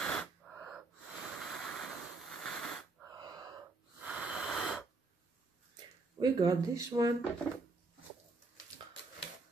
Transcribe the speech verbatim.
We got this one.